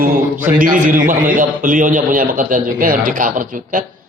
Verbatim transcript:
sendiri di rumah mereka beliaunya punya pekerjaan juga harus di cover juga.